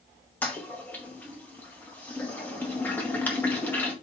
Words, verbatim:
(no speech)